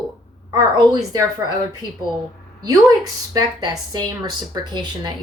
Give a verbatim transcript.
are always there for other people, you expect that same reciprocation that you